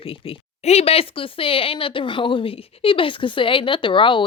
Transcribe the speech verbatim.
He basically said, ain't nothing wrong with me. He basically said, ain't nothing wrong with me.